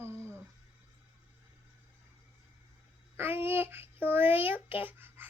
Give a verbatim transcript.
아니 이렇게